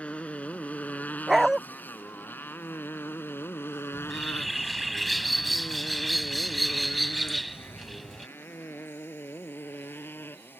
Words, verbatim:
(no speech)